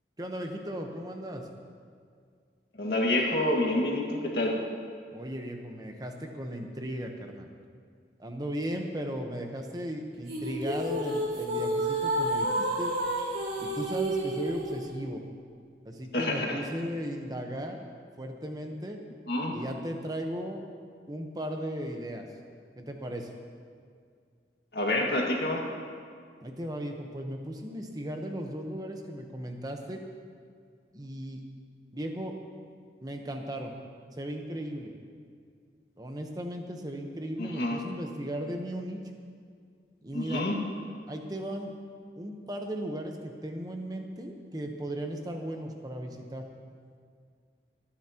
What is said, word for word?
¿Qué onda, viejito? ¿Cómo andas? ¿Qué onda, viejo? Bien, bien, ¿y tú qué tal? Oye, viejo, me dejaste con la intriga, carnal. Ando bien, pero me dejaste que intrigado del, del viajecito que me dijiste. Y tú sabes que soy obsesivo. Así que me puse a indagar fuertemente y ya te ¿Mm? traigo un par de ideas. ¿Qué te parece? A ver, platícame. Ahí te va, viejo. Pues me puse a investigar de los dos lugares que me comentaste y, viejo, me encantaron. Se ve increíble. Honestamente se ve increíble. Me Ujú, puse a investigar de Múnich y ujú. mira, ahí te van un par de lugares que tengo en mente que podrían estar buenos para visitar.